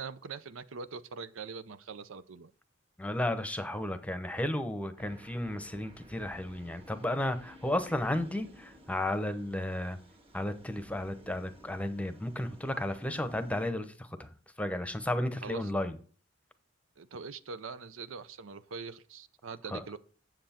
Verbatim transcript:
انا ممكن اقفل معاك الوقت واتفرج عليه بعد ما نخلص على طول بقى. لا رشحهولك، يعني حلو وكان فيه ممثلين كتير حلوين يعني. طب انا هو اصلا عندي على ال على التليف على الت- على على اللاب، ممكن احط لك على فلاشة وتعدي عليا دلوقتي تاخدها تتفرج عليها، عشان صعب ان انت تلاقيه خلاص. اونلاين. طب قشطة، لا انا ازاي ده احسن ما الوفاء يخلص هعدي خ- عليك الوقت.